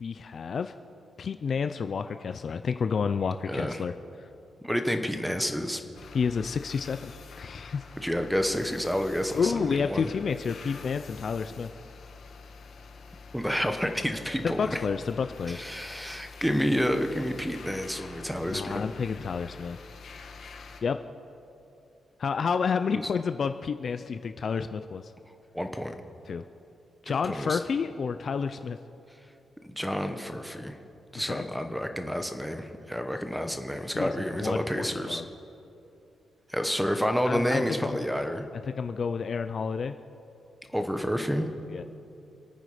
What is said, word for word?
We have Pete Nance or Walker Kessler. I think we're going Walker yeah. Kessler. What do you think Pete Nance is? He is a sixty-seven. Would you have guessed sixty? So I would have guessed like Ooh, we have two teammates here, Pete Nance and Tyler Smith. What the hell are these people? They're Bucks players. They're Bucks players. Give me, uh, give me Pete Nance over Tyler Smith. I'm picking Tyler Smith. Yep. How how how many points above Pete Nance do you think Tyler Smith was? One point. Two. John Furphy or Tyler Smith? John Furphy. Just trying to, I recognize the name. Yeah, I recognize the name. It's gotta be. He's on the Pacers. Yes, sir. If I know the I name, he's probably higher. I think I'm gonna go with Aaron Holiday. Over Furphy? Yeah.